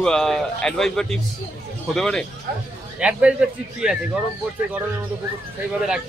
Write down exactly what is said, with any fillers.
Advice বা tips হতে পারে? অ্যাডভাইস বা টিপস কি আছে? গরম পড়ছে, গরমের মধ্যে কুকুর সেইভাবে রাখতে